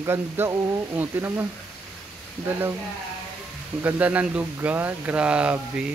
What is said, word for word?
Ganda oh, oh, tinan mo. Dalawa. Ang ganda ng lugar, grabe.